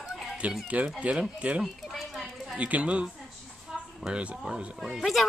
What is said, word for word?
Get him, get him, get him, get him. You can move. Where is it? Where is it? Where is it?